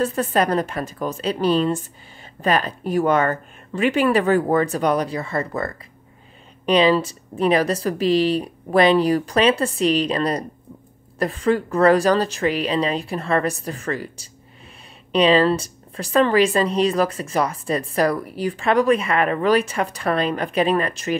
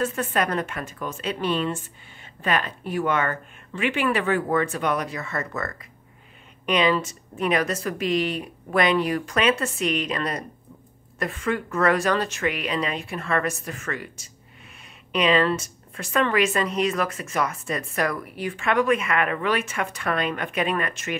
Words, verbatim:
is the Seven of Pentacles. It means that you are reaping the rewards of all of your hard work. And, you know, this would be when you plant the seed and the, the fruit grows on the tree, and now you can harvest the fruit. And for some reason, he looks exhausted. So you've probably had a really tough time of getting that tree